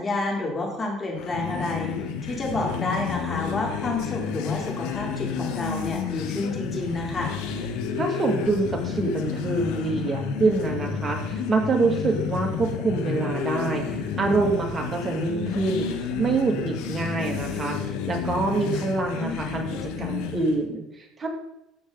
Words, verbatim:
ญาณหรือว่าความเปลี่ยนแปลงอะไรที่จะบอกได้นะคะว่าความสุขหรือว่าสุขภาพจิตของเราเนี่ยดีขึ้นจริงๆนะคะถ้าสมดุลกับสิ่งบันเทิงดีขึ้นนะนะคะมักจะรู้สึกว่าควบคุมเวลาได้อารมณ์อะค่ะก็จะนิ่งขึ้นไม่หงุดหงิดง่ายนะคะแล้วก็มีพลังนะคะทำกิจกรรมอื่นถ้า